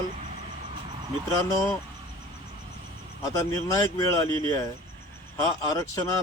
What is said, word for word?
मित्रांनो, आता निर्णायक वेळ आलेली आहे. हा आरक्षणा